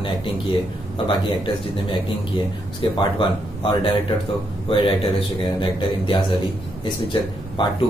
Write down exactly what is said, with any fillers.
Acting की है और बाकी एक्टर्स जितने भी एक्टिंग की है उसके पार्ट वन, और डायरेक्टर तो वही डायरेक्टर रह चुके हैं, डायरेक्टर इम्तियाज अली। इस पिक्चर पार्ट टू